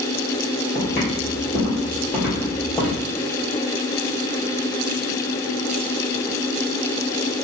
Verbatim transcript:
(no speech)